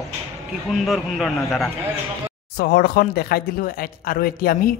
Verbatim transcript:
কি সুন্দৰ সুন্দৰ নজাৰা চহৰখন দেখাই দিলো আৰু এতিয়া আমি